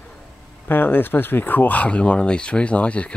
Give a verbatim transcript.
Apparently there's supposed to be a koala in one of these trees and I just